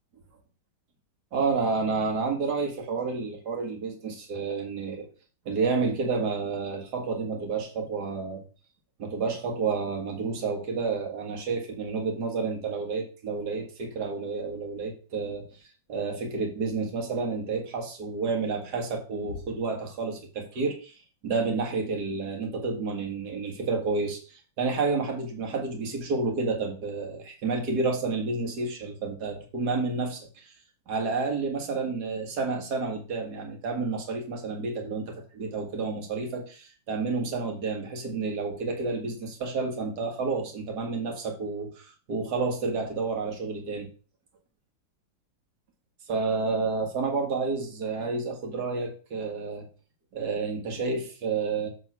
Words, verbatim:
اه انا انا انا عندي راي في حوار الحوار البيزنس، آه، ان اللي يعمل كده، ما الخطوه دي ما تبقاش خطوه ما تبقاش خطوه مدروسه وكده. انا شايف ان من وجهه نظر، انت لو لقيت لو لقيت فكره، او لو أو لو لقيت آه، آه، فكره بيزنس مثلا، انت ابحث واعمل ابحاثك وخد وقتك خالص في التفكير. ده من ناحيه ال- ان انت تضمن ان ان الفكره كويس. تاني حاجه، ما حدش ما حدش بيسيب شغله كده. طب آه، احتمال كبير اصلا البيزنس يفشل، فانت تكون مأمن نفسك على الاقل مثلا سنه سنه قدام. يعني تامن مصاريف مثلا بيتك، لو انت فاتح بيت او كده، ومصاريفك تامنهم سنه قدام، بحيث ان لو كده كده البيزنس فشل، فانت خلاص انت مأمن نفسك و... وخلاص ترجع تدور على شغل تاني. ف... فانا برضه عايز عايز اخد رايك. آه، آه، انت شايف